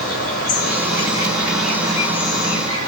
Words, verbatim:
(no speech)